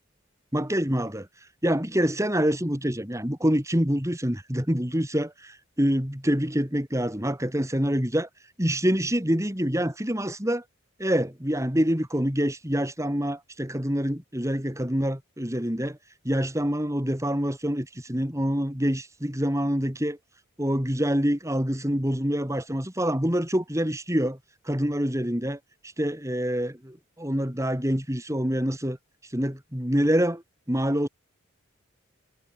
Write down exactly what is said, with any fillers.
Makyaj mı aldı? Yani bir kere senaryosu muhteşem. Yani bu konuyu kim bulduysa, nereden bulduysa e, tebrik etmek lazım. Hakikaten senaryo güzel. İşlenişi dediğin gibi yani film aslında evet yani belirli bir konu geç, yaşlanma işte kadınların özellikle kadınlar özelinde yaşlanmanın o deformasyon etkisinin onun gençlik zamanındaki o güzellik algısının bozulmaya başlaması falan bunları çok güzel işliyor kadınlar özelinde. İşte e, onları daha genç birisi olmaya nasıl işte ne, nelere mal